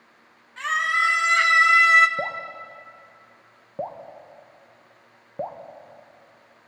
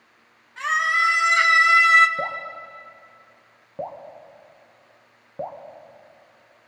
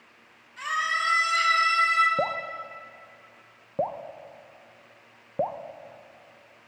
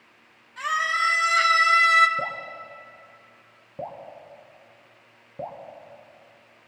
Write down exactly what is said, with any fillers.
(no speech)